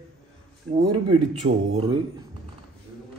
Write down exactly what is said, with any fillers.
ഒരു പിടി ചോറ്,